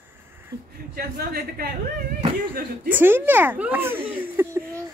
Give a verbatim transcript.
Сейчас главное такая, ой, нежно же. Тебя?